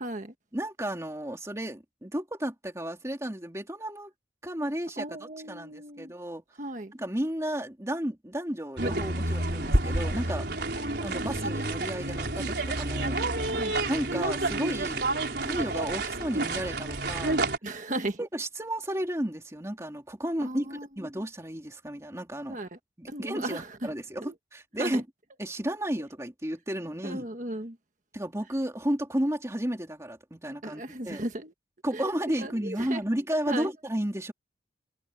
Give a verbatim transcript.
はい。なんかあの、それ、どこだったか忘れたんですよ。ベトナムかマレーシアかどっちかなんですけど、おお、はい。なんかみんな、だん男女両方もちろんいるんですけど、なんか、あの、バスに乗り合いで乗った時とかも、はい。なんかすごい態度が大きそうに見られたのか、はい。質問されるんですよ。なんかあの、ここに行くにはどうしたらいいですかみたいな、なんかあの、はい。現地の方からですよ。で、はい。え、知らないよとか言って言ってるのうに、んうん。てか僕、ほんとこの街初めてだからとみたいな感じで、ここまで行くには乗り換えははい。どうしたらいいんでしょ